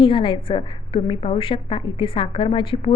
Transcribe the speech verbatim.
घालायचं. तुम्ही पाहू शकता इथे साखर माझी पूर्ण